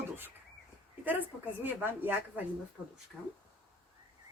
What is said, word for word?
poduszkę. I teraz pokazuję Wam, jak walimy w poduszkę.